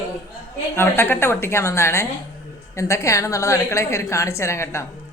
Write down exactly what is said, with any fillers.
അവട്ടക്കട്ട പൊട്ടിക്കാൻ വന്നാണ്. എന്തൊക്കെയാണെന്നുള്ളത് അടുക്കളയിൽ കയറി കാണിച്ചു തരാം കേട്ടോ.